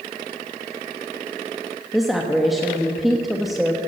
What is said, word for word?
This operation, repeat till the syrup